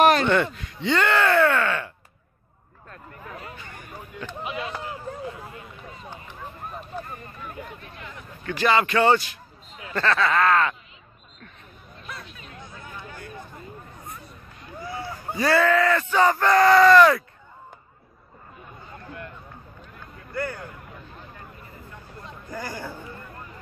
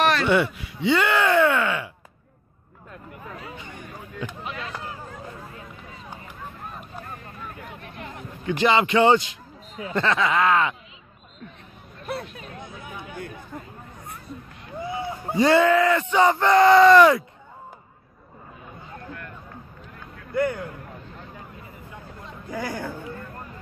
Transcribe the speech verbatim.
on. Yeah! Good job, coach. Yeah, Suffolk! Damn. Damn.